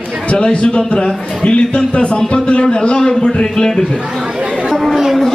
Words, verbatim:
ಚಲಾಯಿಸುವುದಂದ್ರ ಇಲ್ಲಿದ್ದಂತ ಸಂಪತ್ತುಗಳು ಎಲ್ಲ ಹೋಗ್ಬಿಟ್ರಿ ಇಂಗ್ಲೆಂಡ್ಗೆ.